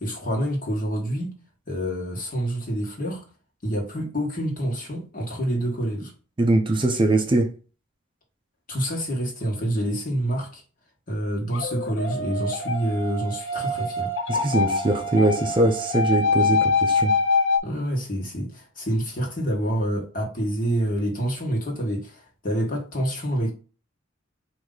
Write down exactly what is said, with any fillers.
Et je crois même qu'aujourd'hui, euh, sans jeter des fleurs, il n'y a plus aucune tension entre les deux collèges. Et donc tout ça, c'est resté. Tout ça, c'est resté. En fait, j'ai laissé une marque euh, dans ce collège et j'en suis, euh, j'en suis très très fier. Est-ce que c'est une fierté? Ouais, c'est ça, c'est ça que j'allais te poser comme question. Ouais, ouais, c'est, c'est, c'est une fierté d'avoir euh, apaisé euh, les tensions. Mais toi, t'avais, t'avais pas de tension avec